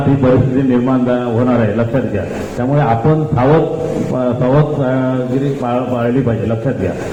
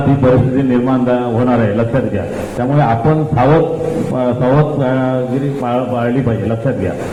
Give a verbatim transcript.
ती परिस्थिती निर्माण होणार आहे लक्षात घ्या. त्यामुळे आपण सावध सावधगिरी पाळली पाहिजे लक्षात घ्या.